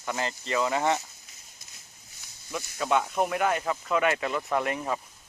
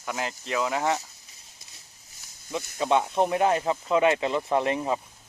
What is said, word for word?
แผนกเกี่ยวนะฮะรถกระบะเข้าไม่ได้ครับเข้าได้แต่รถซาเล้งครับ